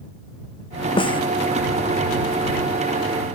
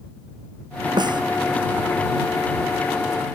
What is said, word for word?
(no speech)